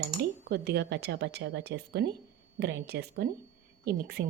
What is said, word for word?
అండి కొద్దిగా కచ్చాపచ్చాగా చేసుకొని గ్రైండ్ చేసుకొని ఈ మిక్సింగ్